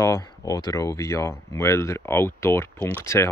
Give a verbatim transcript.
oder auch via mueller outdoor punkt c h.